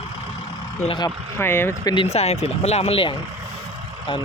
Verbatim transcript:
นี่แหละครับให้เป็นดินทรายสิละเวลามันแหลง